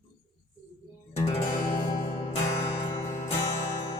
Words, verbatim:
(no speech)